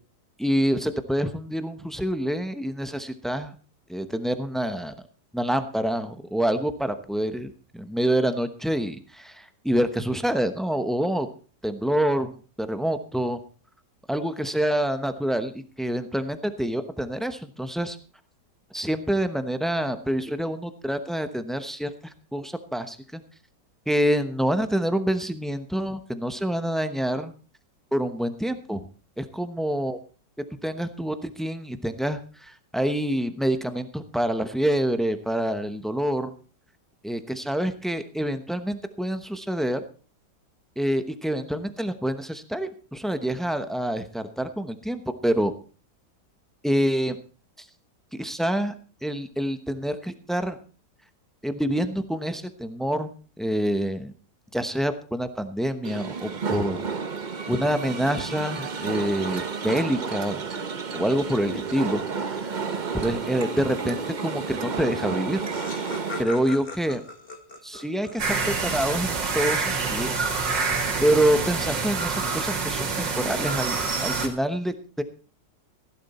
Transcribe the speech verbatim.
y se te puede fundir un fusible y necesitas eh, tener una, una lámpara o, o algo para poder ir en medio de la noche y, y ver qué sucede, ¿no? O temblor, terremoto, algo que sea natural y que eventualmente te lleva a tener eso. Entonces, siempre de manera previsoria uno trata de tener ciertas cosas básicas que no van a tener un vencimiento, que no se van a dañar por un buen tiempo. Es como que tú tengas tu botiquín y tengas ahí medicamentos para la fiebre, para el dolor, eh, que sabes que eventualmente pueden suceder eh, y que eventualmente las puedes necesitar, incluso las llegas a, a descartar con el tiempo, pero eh, quizá el, el tener que estar eh, viviendo con ese temor, eh, ya sea por una pandemia o por una amenaza eh, bélica o algo por el estilo, pues, eh, de repente como que no te deja vivir. Creo yo que sí hay que estar preparados en todo sentido, pero pensando en esas cosas que son temporales, al, al final de, de